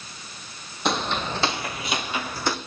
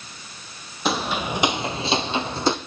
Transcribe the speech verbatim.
(no speech)